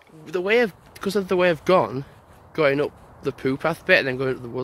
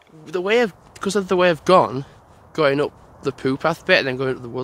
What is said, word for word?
the way I've, because of the way I've gone, going up the poo path bit and then going up the wood